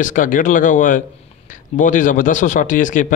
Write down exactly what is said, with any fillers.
इसका गेट लगा हुआ है, बहुत ही ज़बरदस्त सोसाइटी है इसके।